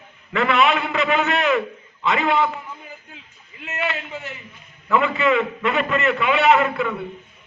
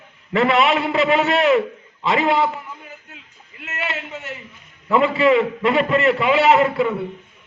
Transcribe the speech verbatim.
நம்ம ஆளுகின்ற பொழுது அறிவார்ந்த நம்மிடத்தில் இல்லையே என்பதை நமக்கு மிகப்பெரிய கவலையாக இருக்கிறது.